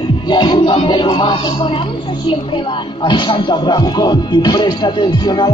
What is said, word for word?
Y hay un hambre más. Siempre va. Al Santa Brancón y presta atención a la